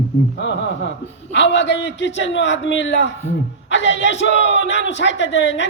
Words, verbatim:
ಅವಾಗ ಈ ಕಿಚನ್ ಆದ್ಮೇಲೆ ಅದೇ ಯಶು ನಾನು ಸಾಯ್ತದೆ